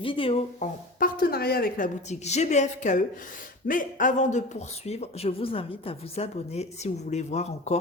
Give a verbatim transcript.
vidéo en partenariat avec la boutique G B F K E. Mais avant de poursuivre, je vous invite à vous abonner si vous voulez voir encore